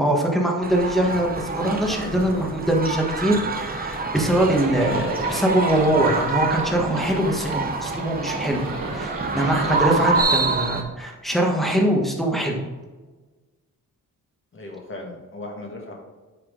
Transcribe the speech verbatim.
اه فاكر محمود درويش جامد أوي، بس ما رحناش حضرنا محمود درويش جامد فين بسبب ال بسببه هو، يعني هو كان شرحه حلو بس كان اسلوبه مش حلو. انما احمد رفعت كان شرحه حلو واسلوبه حلو. ايوه فعلا، هو احمد رفعت